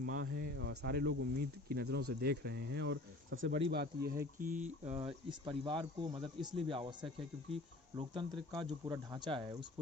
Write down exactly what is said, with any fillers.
माँ हैं और सारे लोग उम्मीद की नज़रों से देख रहे हैं। और सबसे बड़ी बात यह है कि इस परिवार को मदद इसलिए भी आवश्यक है क्योंकि लोकतंत्र का जो पूरा ढांचा है उस